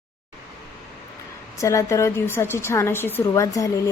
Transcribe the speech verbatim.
चला तर दिवसाची छान अशी सुरुवात झालेली